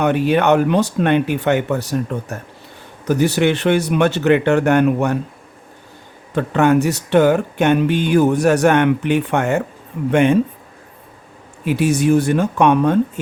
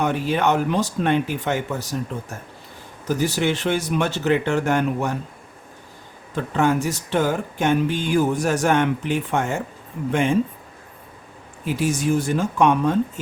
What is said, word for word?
और ये almost ninety five percent होता है, तो this ratio is much greater than one. तो transistor can be use as a amplifier when it is used in a common